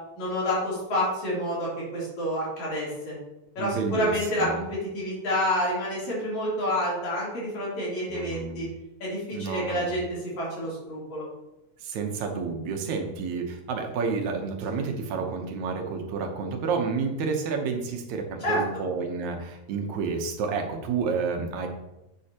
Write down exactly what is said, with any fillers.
Non ho dato spazio e modo a che questo accadesse. Però sicuramente la Bellissimo. competitività rimane sempre molto alta, anche di fronte ai lieti eventi. È difficile che la No. gente si faccia lo scrupolo. Senza dubbio. Senti, vabbè poi la naturalmente ti farò continuare col tuo racconto, però mi interesserebbe insistere ancora un Certo. po' in in questo. Ecco, tu, ehm, hai